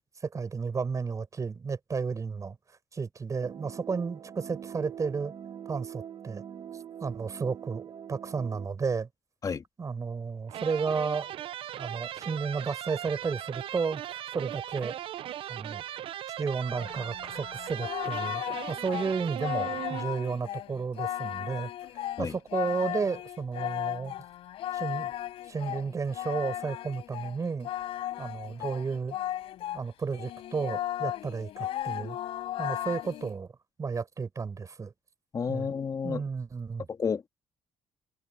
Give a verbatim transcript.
世界でにばんめに大きい熱帯雨林の地域で、まあ、そこに蓄積されている炭素って、あの、すごくたくさんなので、はい。あの、それが、あの、森林が伐採されたりすると、それだけ、あの、地球温暖化が加速するっていう、まあ、そういう意味でも重要なところですので、まあ、そこで、その、森林減少を抑え込むために、あの、どういう、あの、プロジェクトをやったらいいかっていう、あの、そういうことを、まあ、やっていたんです。ああ、うん、やっぱこう、